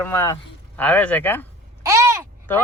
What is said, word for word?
આવે છે કા